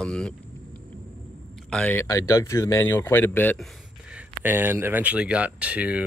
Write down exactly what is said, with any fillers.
Um, I, I dug through the manual quite a bit and eventually got to